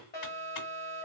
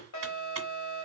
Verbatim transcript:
(no speech)